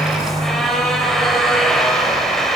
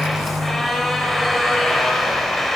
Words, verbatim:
(no speech)